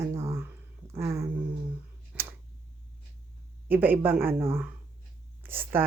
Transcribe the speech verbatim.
ano, um, iba-ibang ano, style.